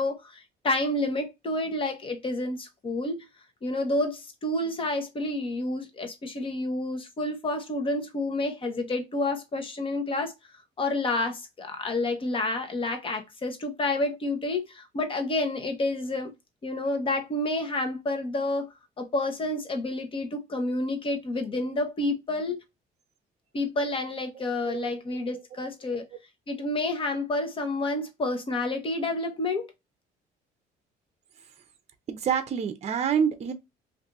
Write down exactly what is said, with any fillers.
time limit to it like it is in school. You know, those tools are especially used especially useful for students who may hesitate to ask question in class, or last uh, like la- lack access to private tutoring. But again, it is uh, you know, that may hamper the a person's ability to communicate within the people people and like uh, like we discussed, uh, it may hamper someone's personality development. Exactly. And you